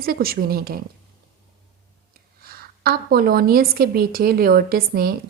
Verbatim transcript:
से कुछ भी नहीं कहेंगे। अब पोलोनियस के बेटे लेओटिस ने